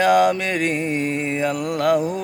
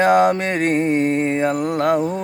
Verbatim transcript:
আমিরি আল্লাহু